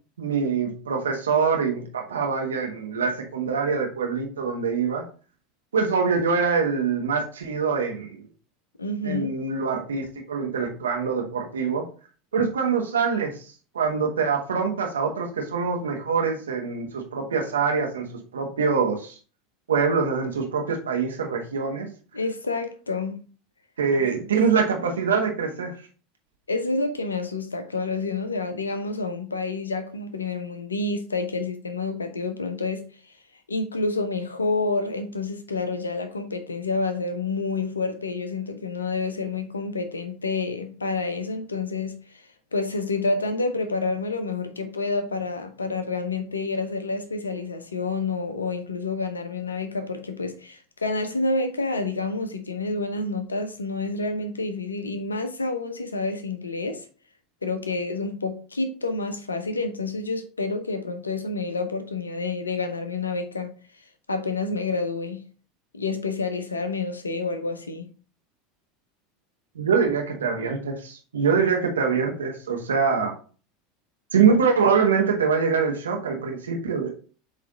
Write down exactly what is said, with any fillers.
Mi profesor y mi papá, vaya, en la secundaria del pueblito donde iba, pues obvio, yo era el más chido en, uh-huh. en lo artístico, lo intelectual, lo deportivo, pero es cuando sales, cuando te afrontas a otros que son los mejores en sus propias áreas, en sus propios pueblos, en sus propios países, regiones. Exacto. Que tienes la capacidad de crecer. Es eso que me asusta, claro, si uno se va, digamos, a un país ya como primermundista y que el sistema educativo de pronto es incluso mejor, entonces, claro, ya la competencia va a ser muy fuerte y yo siento que uno debe ser muy competente para eso, entonces, pues estoy tratando de prepararme lo mejor que pueda para, para realmente ir a hacer la especialización o, o incluso ganarme una beca, porque pues ganarse una beca, digamos, si tienes buenas notas, no es realmente difícil y más aún si sabes inglés, creo que es un poquito más fácil, entonces yo espero que de pronto eso me dé la oportunidad de, de ganarme una beca apenas me gradúe y especializarme, no sé, o algo así. Yo diría que te avientes, yo diría que te avientes, o sea, sí, muy probablemente te va a llegar el shock al principio de,